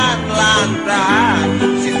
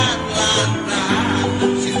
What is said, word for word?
lantai